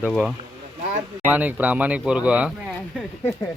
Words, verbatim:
प्रामाणिक प्रामाणिक पोरगो हा